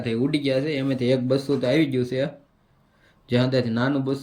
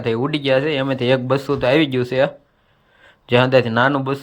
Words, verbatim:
ઉડી ગયા છે. એમાંથી એક બસું તો આવી ગયું છે, જ્યાં ત્યાંથી નાનું બસ